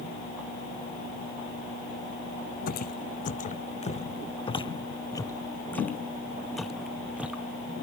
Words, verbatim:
(no speech)